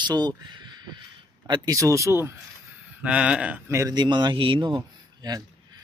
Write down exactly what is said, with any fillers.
So, at Isuzu na meron din mga Hino. Yan.